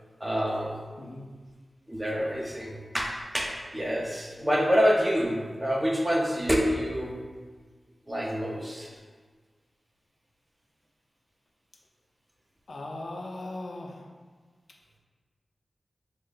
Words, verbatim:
Um, they're amazing. Yes. What What about you? Uh, which ones do you, you like most?